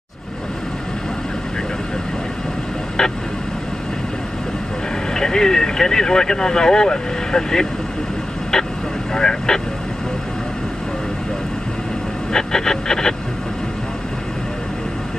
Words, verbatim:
Kenny, Kenny's working on the hole at fifty. Alright.